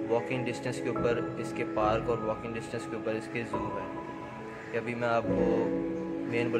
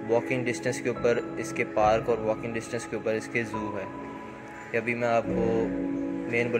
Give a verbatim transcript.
Walking distance के ऊपर इसके पार्क और वॉकिंग डिस्टेंस के ऊपर इसके ज़ू है। अभी मैं आपको मेन